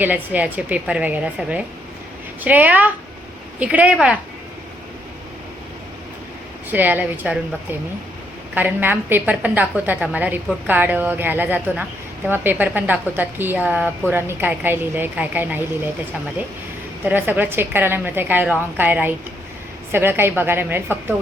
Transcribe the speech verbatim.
गेल्या श्रेयाचे पेपर वगैरे सगळे. श्रेया इकडे ये बाळा. श्रेयाला विचारून बघते मी, कारण मॅम पेपर पण दाखवतात आम्हाला. रिपोर्ट कार्ड घ्यायला जातो ना तेव्हा पेपर पण दाखवतात की पोरांनी काय काय लिहिलं आहे, काय काय नाही लिहिलं आहे त्याच्यामध्ये. तर सगळं चेक करायला मिळतं आहे, काय रॉंग काय राईट सगळं काही बघायला मिळेल. फक्त